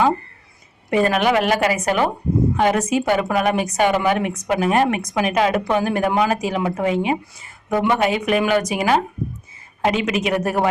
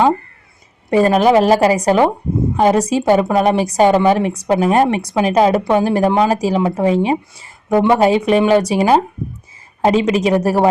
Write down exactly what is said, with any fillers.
இப்போ இது நல்லா வெள்ளை கரைசலும் அரிசி பருப்பு நல்லா மிக்ஸ் ஆகிற மாதிரி மிக்ஸ் பண்ணுங்கள். மிக்ஸ் பண்ணிவிட்டு அடுப்பை வந்து மிதமான தீயில் மட்டும் வைங்க. ரொம்ப ஹை ஃப்ளேமில் வச்சிங்கன்னா அடி பிடிக்கிறதுக்கு